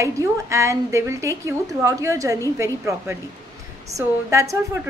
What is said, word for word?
guide you and they will take you throughout your journey very properly. So that's all for today.